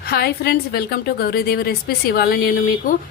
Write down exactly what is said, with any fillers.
Hi friends, welcome to Gauri Devi recipes. ఇవాళ నేను మీకు